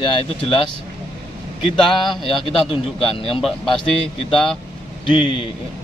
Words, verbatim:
Ya itu jelas kita ya kita tunjukkan yang pasti kita di